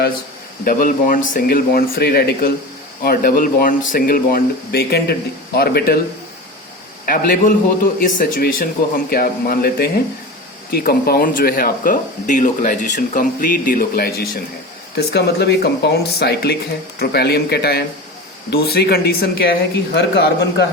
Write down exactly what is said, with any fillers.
as double bond single bond free radical और double bond single bond vacant orbital available हो तो इस situation को हम क्या मान लेते हैं कि कंपाउंड जो है आपका डीलोकलाइजेशन, कंप्लीट डीलोकलाइजेशन है। तो इसका मतलब ये कंपाउंड साइक्लिक है, ट्रोपैलियम कैटायन। दूसरी कंडीशन क्या है कि हर कार्बन का